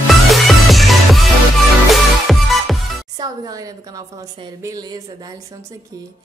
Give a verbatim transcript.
Salve galera do canal Fala Sério, beleza? Dali Santos aqui.